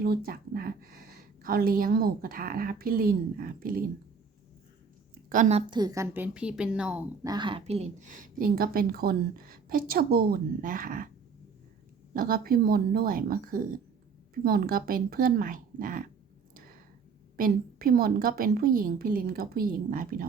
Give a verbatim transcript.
รู้จักนะคะเขาเลี้ยงหมูกระทะนะคะพี่ลินอ่ะพี่ลินก็นับถือกันเป็นพี่เป็นน้องนะคะพี่ลินพี่ลินก็เป็นคนเพชรบูรณ์นะคะแล้วก็พี่มนด้วยเมื่อคืนพี่มนก็เป็นเพื่อนใหม่นะเป็นพี่มนก็เป็นผู้หญิงพี่ลินก็ผู้หญิงนะพี่น้อง